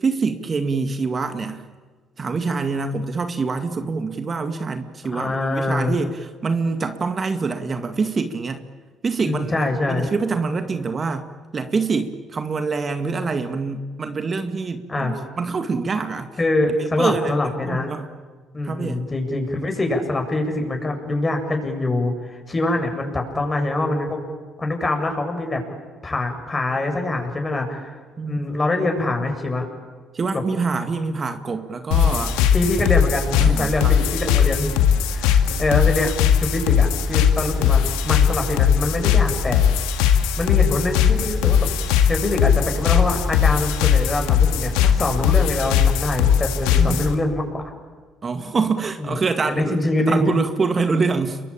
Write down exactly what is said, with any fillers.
ฟิสิกส์เคมีชีวะเนี่ยสามวิชานี้นะผมจะชอบชีวะที่สุดเพราะผมคิดว่าวิชาชีวะวิชาที่มันจับต้องได้ที่สุดอะอย่างแบบฟิสิกส์อย่างเงี้ยฟิสิกส์มันในชีวิตประจำวันก็จริงแต่ว่าแลบฟิสิกส์คำนวณแรงหรืออะไรอ่ะมันมันเป็นเรื่องที่มันเข้าถึงยากอ่ะคือสำหรับสำหรับเนี่ยนะครับพี่จริงจริงคือฟิสิกส์อะสำหรับพี่ฟิสิกส์มันก็ยุ่งยากแค่จริงอยู่ชีวะเนี่ยมันจับต้องได้ใช่ไหมว่ามันเป็นพวกพันธุกรรมแล้วเขาก็มีแบบผ่าผ่าอะไรสักอย่างใช่ไหมล่ะเราได้เรียนผ่าไหมชีวะชีวะมีผ่าพี่มีผ่ากบแล้วก็พี่พี่ก็เรียนเหมือนกันพี่สายเรียนพี่พี่ก็เรียนเออแล้วเนี่ยคือฟิสิกส์อะที่ตอนรู้สึกว่ามันสำหรับพี่นะมันไม่ได้ยากแต่มันมีเหตุผลในที่ที่รู้สึกว่าแบบเรียนฟิสิกส์อาจจะเป็นเพราะว่าอาจารย์ส่วนใหญ่เราทำฟิสิกส์เนี่ยสอนรู้เรื่องเลยเราทำได้แต่ส่วนใหญ่สอนไม่รู้เรื่องมากกว่าอ๋อคืออาจารย์จริงๆอาจารย์พูดพูดไม่รู้เรื่อง